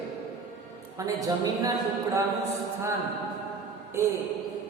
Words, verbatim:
અને જમીનના ટુકડાનું સ્થાન એ